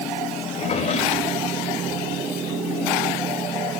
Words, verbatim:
(no speech)